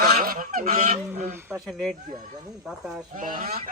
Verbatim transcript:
পাশে নেট দেওয়া জানি বাতাস বা